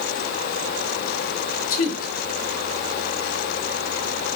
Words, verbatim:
toot,